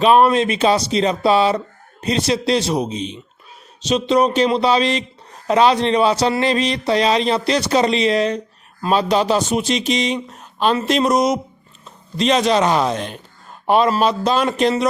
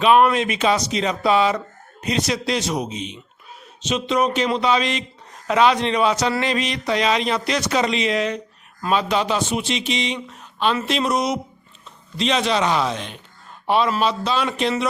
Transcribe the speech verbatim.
गांव में विकास की रफ्तार फिर से तेज होगी। सूत्रों के मुताबिक राज्य निर्वाचन ने भी तैयारियां तेज कर ली है। मतदाता सूची की अंतिम रूप दिया जा रहा है और मतदान केंद्रों